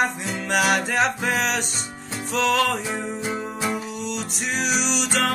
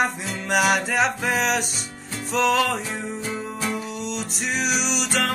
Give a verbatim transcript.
Nothing that I first for you to